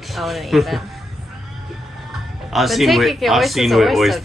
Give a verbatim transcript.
I wouldn't eat that. I've but seen what I've seen what it was.